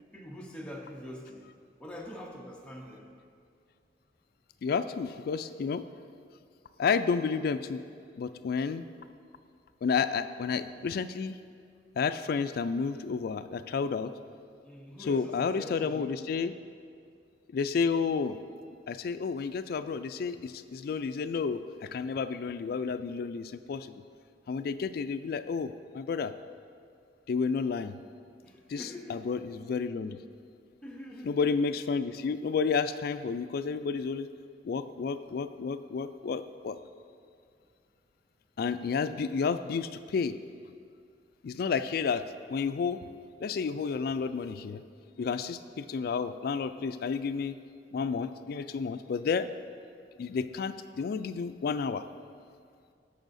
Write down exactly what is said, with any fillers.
People who said that previously, but I do have to understand them. You have to because you know I don't believe them too. But when when I, I when I recently I had friends that moved over that traveled out, Mm, who so I always existed tell them, oh, they actually? say they say, oh, I say, oh, when you get to abroad, they say it's, it's lonely. You say, no, I can never be lonely. Why will I be lonely? It's impossible. And when they get there, they'll be like, oh, my brother, they were not lying. This abroad is very lonely. Nobody makes friends with you. Nobody has time for you because everybody's always work, work, work, work, work, work, work. And you have, bi- you have bills to pay. It's not like here that when you hold, let's say you hold your landlord money here, you can still speak to him like, oh, landlord, please, can you give me one month, give me two months? But there, you- they can't, they won't give you one hour.